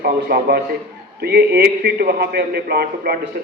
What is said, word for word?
Farm Islamabad से। तो ये एक फीट वहाँ पे हमने प्लांट टू प्लांट डिस्टेंस